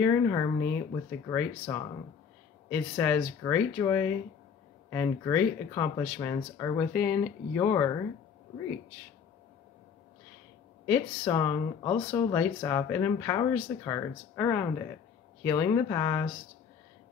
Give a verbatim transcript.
Here in harmony with the great song, it says, great joy and great accomplishments are within your reach. Its song also lights up and empowers the cards around it, healing the past